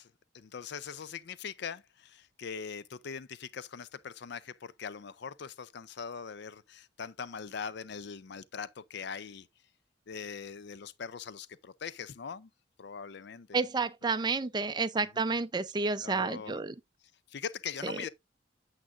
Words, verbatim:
Entonces, eso significa que tú te identificas con este personaje porque a lo mejor tú estás cansada de ver tanta maldad en el maltrato que hay de, de los perros a los que proteges, ¿no? Probablemente. Exactamente, Ujú. exactamente, sí, o sea, yo Oh, fíjate que yo no me sí.